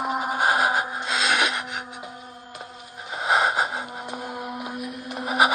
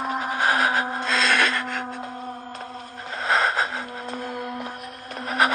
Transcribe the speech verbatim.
(no speech)